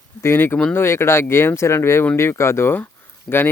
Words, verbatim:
దీనికి ముందు ఇక్కడ గేమ్స్ ఇలాంటివి ఏవి ఉండేవి కాదు కానీ